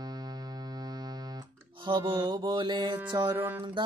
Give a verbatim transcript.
হব বলে চরণ